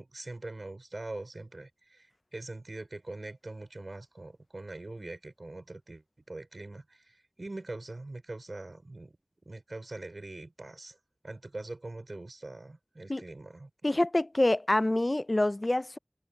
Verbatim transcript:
siempre me ha gustado, siempre he sentido que conecto mucho más con, con la lluvia que con otro tipo de clima y me causa, me causa, mm, me causa alegría y paz. En tu caso, ¿cómo te gusta el Fí- clima? Fíjate que a mí los días